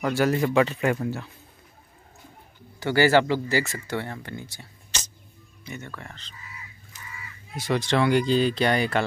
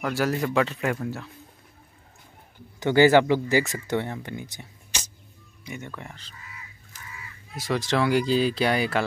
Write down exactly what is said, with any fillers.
और जल्दी से बटरफ्लाई बन जा। तो गाइस आप लोग देख सकते हो यहाँ पे नीचे, ये देखो यार, ये सोच रहे होंगे कि ये क्या है, काला